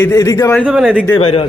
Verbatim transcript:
এদিক দিয়ে বাইরে যাবেন, এদিক দিয়ে বাইরে